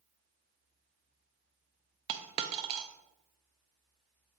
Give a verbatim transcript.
(no speech)